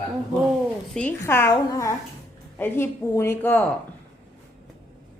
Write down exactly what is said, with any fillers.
โอ้โหสีขาวนะคะไอ้ที่ปูนี่ก็